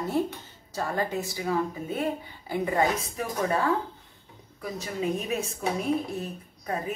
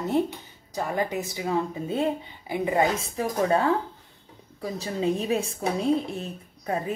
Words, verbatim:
కానీ చాలా టేస్టీగా ఉంటుంది. అండ్ రైస్తో కూడా కొంచెం నెయ్యి వేసుకొని ఈ కర్రీ